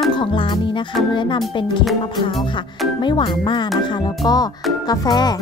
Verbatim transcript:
ของร้านนี้นะคะแนะนำเป็นเค้กมะพร้าวค่ะไม่หวานมากนะคะแล้วก็กาแฟ